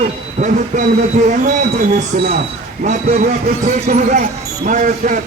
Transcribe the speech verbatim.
ప్రభుత్వాన్ని బట్టి వందనాలు చెల్లిస్తున్నాం. మా ప్రభుత్వ ప్రత్యేకముగా మా యొక్క